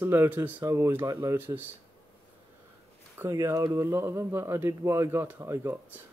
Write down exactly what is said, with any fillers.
The Lotus, I've always liked Lotus. Couldn't get hold of a lot of them, but I did what I got, I got.